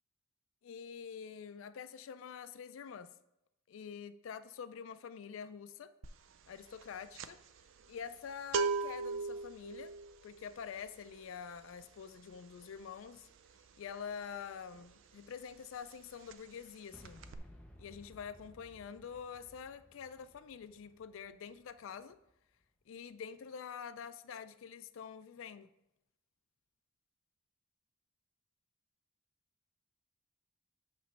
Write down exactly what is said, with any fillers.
E a peça chama As Três Irmãs. E trata sobre uma família russa, aristocrática, e essa queda dessa família, porque aparece ali a, a esposa de um dos irmãos, e ela representa essa ascensão da burguesia, assim. E a gente vai acompanhando essa queda da família, de poder dentro da casa e dentro da, da cidade que eles estão vivendo.